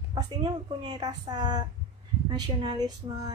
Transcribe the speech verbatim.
pastinya mempunyai rasa nasionalisme